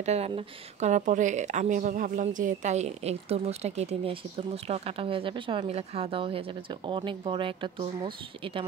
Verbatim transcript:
এটা রান্না করার পরে আমি আবার ভাবলাম যে তাই এই তরমুজটা কেটে নিয়ে আসি, তরমুজটাও কাটা হয়ে যাবে, সবাই মিলে খাওয়া দাওয়া হয়ে যাবে। যে অনেক বড় একটা তরমুজ, এটা